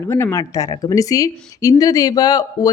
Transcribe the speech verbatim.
ಮಾಡ್ತಾರ. ಗಮನಿಸಿ, ಇಂದ್ರದೇವ